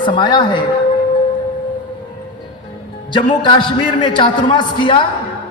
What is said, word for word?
समाया है। जम्मू कश्मीर में चातुर्मास किया,